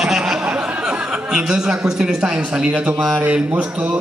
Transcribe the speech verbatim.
Y entonces la cuestión está en salir a tomar el mosto